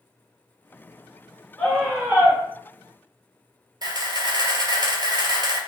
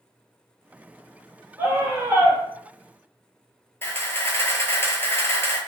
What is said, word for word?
(no speech)